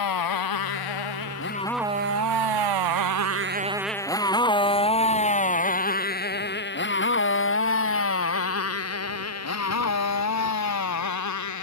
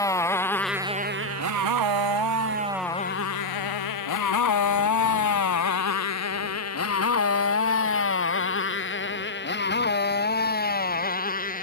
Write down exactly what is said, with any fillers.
(no speech)